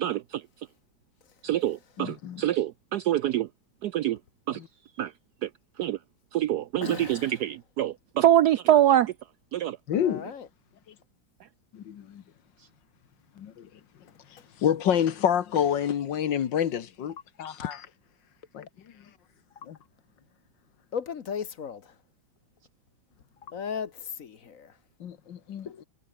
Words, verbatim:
Dial type. Select all button. Select all. Bank score is twenty-one. Bank twenty-one button. Back. Pick. Dial forty-four. Rounds left equals twenty-three. Roll. Button. forty-four. Look up. All right. We're playing Farkle in Wayne and Brenda's group. Open Dice World. Let's see here.